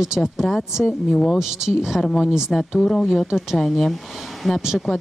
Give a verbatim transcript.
życia w pracy, miłości, harmonii z naturą i otoczeniem, na przykład